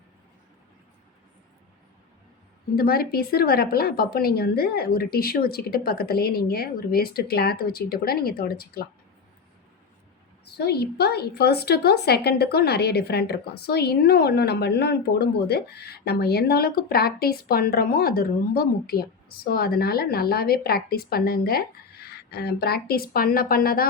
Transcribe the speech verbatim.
இந்த மாரி பிசிறு வரப்பலாம் அப்பப்போ நீங்க வந்து ஒரு டிஷ்யூ வச்சுக்கிட்டு பக்கத்திலேயே நீங்க ஒரு வேஸ்ட்டு கிளாத் வச்சுக்கிட்டு கூட நீங்க தொடச்சுக்கலாம். ஸோ இப்போ ஃபர்ஸ்ட்டுக்கும் செகண்டுக்கும் நெறைய டிஃப்ரெண்ட் இருக்கும். ஸோ இன்னும் ஒண்ணு நம்ம இன்னொன்னு போடும்போது, நம்ம எந்த அளவுக்கு பிராக்டிஸ் பண்றோமோ அது ரொம்ப முக்கியம். ஸோ அதனால நல்லாவே பிராக்டிஸ் பண்ணுங்க. அ பிராக்டிஸ் பண்ண பண்ண தான்